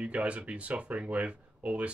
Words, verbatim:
you guys have been suffering with all this